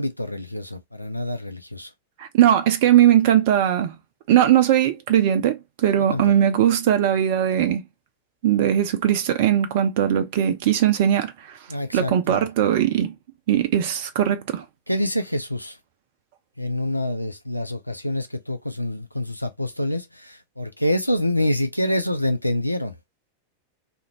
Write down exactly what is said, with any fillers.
ámbito religioso, para nada religioso. No, es que a mí me encanta, no, no soy creyente, pero a mí Ajá. me gusta la vida de, de Jesucristo en cuanto a lo que quiso enseñar. Ah, Lo exacto. comparto y, y es correcto. ¿Qué dice Jesús en una de las ocasiones que tuvo con, su- con sus apóstoles? Porque esos, ni siquiera esos le entendieron.